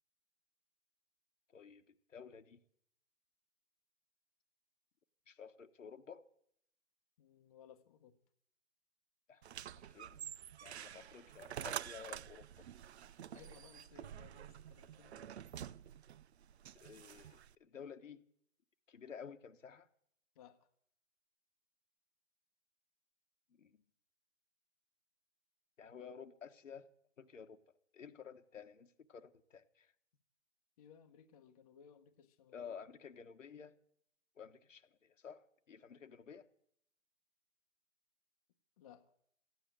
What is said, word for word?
طيب الدولة دي مش في أفريقيا، في أوروبا؟ مم، ولا في أوروبا. فين دي؟ يعني لا في أفريقيا ولا في آسيا ولا في أوروبا. أيوة ناقص إيه؟ خلاص أنت بتتكلم. آه، الدولة دي كبيرة قوي كمساحة؟ لا. مم. يعني هو أوروبا آسيا أفريقيا أوروبا، إيه القارات التانية؟ نسيت القارات التانية. في بقى أمريكا الجنوبية وأمريكا الشمالية. اه أمريكا الجنوبية وأمريكا الشمالية صح؟ إيه في أمريكا الجنوبية؟ لا.